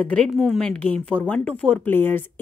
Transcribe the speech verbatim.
a grid movement game for one to four players